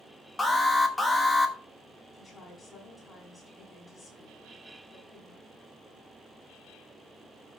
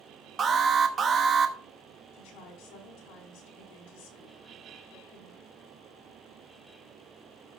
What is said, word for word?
Tried several times, came into speed.